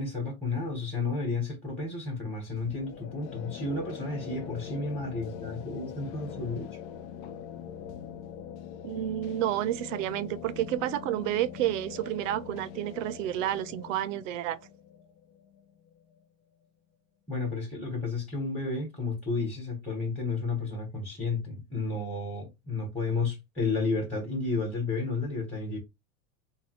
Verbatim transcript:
estar vacunados, o sea, no deberían ser propensos a enfermarse, no entiendo tu punto. Si una persona decide por sí misma arriesgarse, está en todo su derecho. Mm, No necesariamente, porque ¿qué pasa con un bebé que su primera vacuna tiene que recibirla a los cinco años de edad? Bueno, pero es que lo que pasa es que un bebé, como tú dices, actualmente no es una persona consciente. No, no podemos, eh, la libertad individual del bebé no es la libertad individual.